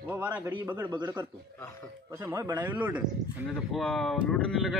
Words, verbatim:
वो वारा घड़ी बगड़ बगड़ करतो પછી મોય બનાવ્યું લોડર અને તો લોડર ને લગાવી